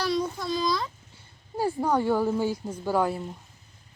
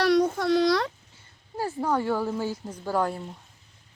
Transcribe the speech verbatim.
Мухомор? Не знаю, але ми їх не збираємо.